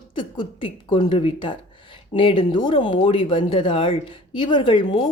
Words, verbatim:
குத்து குத்தி கொன்று விட்டார். நெடுந்தூரம் ஓடி வந்ததால் இவர்கள் மூ